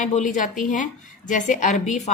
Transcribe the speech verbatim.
बोली जाती हैं, जैसे अरबी,